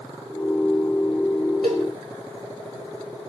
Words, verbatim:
(no speech)